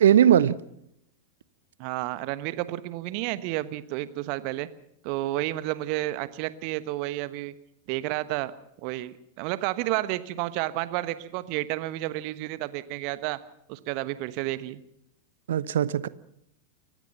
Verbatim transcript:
Animal. हाँ, रणवीर कपूर की movie नहीं आई थी अभी तो एक दो साल पहले। तो वही मतलब मुझे अच्छी लगती है, तो वही अभी देख रहा था। वही मतलब काफी बार देख चुका हूँ, चार पांच बार देख चुका हूँ। थिएटर में भी जब रिलीज हुई थी तब देखने गया था, उसके बाद अभी फिर से देख ली। अच्छा अच्छा।